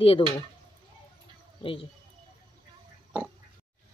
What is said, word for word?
দিয়ে দেবো। এই যে